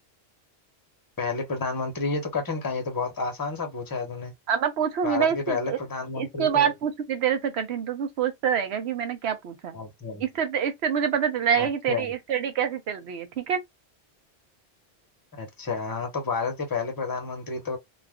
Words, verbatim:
पहले प्रधानमंत्री, ये तो कठिन का, ये तो बहुत आसान सा पूछा है तूने। अब मैं पूछूंगी ना भारत के इससे, पहले प्रधानमंत्री इसके थे। बाद पूछूंगी तेरे से कठिन, तो तू सोचता रहेगा कि मैंने क्या पूछा। अच्छा। इससे इससे मुझे पता चल जाएगा कि अच्छा। तेरी स्टडी कैसी चल रही है, ठीक है। अच्छा हाँ, तो भारत के पहले प्रधानमंत्री तो